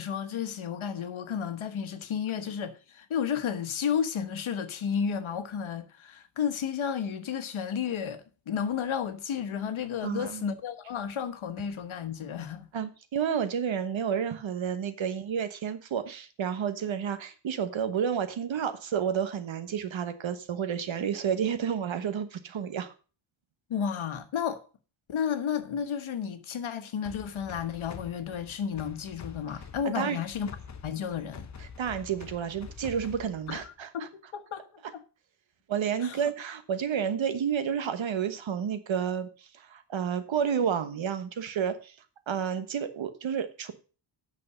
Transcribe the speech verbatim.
说这些，我感觉我可能在平时听音乐，就是因为我是很休闲式的听音乐嘛，我可能更倾向于这个旋律能不能让我记住，然后这个歌词能嗯不能朗朗上口那种感觉。嗯，因为我这个人没有任何的那个音乐天赋，然后基本上一首歌，无论我听多少次，我都很难记住它的歌词或者旋律，所以这些对我来说都不重要。哇，那那那那就是你现在听的这个芬兰的摇滚乐队是你能记住的吗？哎，我啊，感当然，觉你还是一个蛮怀旧的人。当然记不住了，这记住是不可能的。我连歌，我这个人对音乐就是好像有一层那个呃过滤网一样，就是嗯、呃基本我就是除